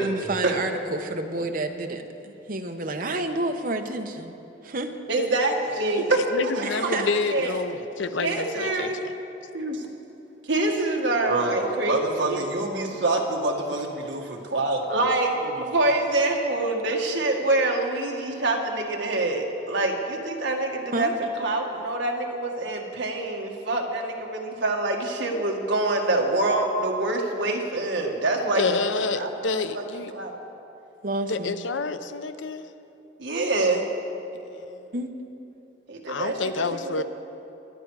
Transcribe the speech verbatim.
Find an article for the boy that did it. He gonna be like, I ain't do it for attention. Exactly. Niggas never did no shit like that for attention. Cancers are Bro, like crazy. Motherfucker, you be shocked what motherfuckers be doing for clout. Like, for example, the shit where Luigi shot the nigga in the head. Like, you think that nigga did that for clout? No, that nigga was in pain. Fuck, that nigga really felt like shit was going the world the worst way for him. That's why the, he the, the, the insurance nigga? Yeah. He did I don't think that was for